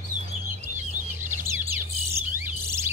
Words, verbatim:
(no speech)